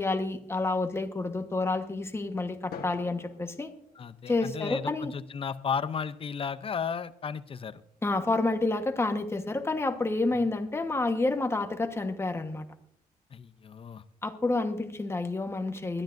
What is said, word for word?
తీయాలి, అలా వదిలేయకూడదు. తోరాలు తీసి మళ్ళీ కట్టాలి అని చెప్పేసి అదే. అంటే చేసేసారు. ఏదో కానీ కొంచెం చిన్న ఫార్మాలిటీలాగా కానిచ్చేసారు. ఆ! ఫార్మాలిటీలాగా కానిచ్చేసారు. కానీ అప్పుడేమైందంటే, మా ఇయర్ మా తాతగారు చనిపోయారనమాట. అయ్యో! అప్పుడు అనిపించింది. అయ్యో! మనం చేయలే